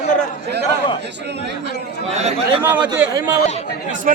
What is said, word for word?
Haimavathi Haimavathi